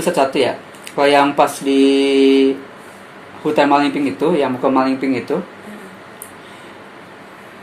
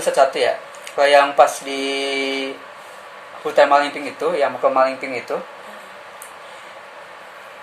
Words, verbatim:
Satu ya, kalau yang pas di hutan Malingping itu, yang muka Malingping itu,